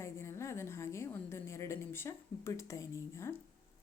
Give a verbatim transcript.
ಇದೀನಲ್ಲ ಅದನ್ನು ಹಾಗೆ ಒಂದೊಂದು ಎರಡು ನಿಮಿಷ ಬಿಡ್ತಾ ಇದೀನಿ ಈಗ.